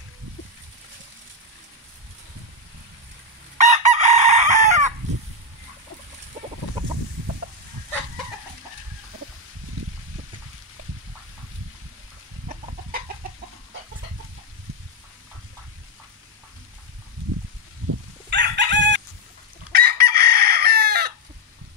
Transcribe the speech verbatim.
(no speech)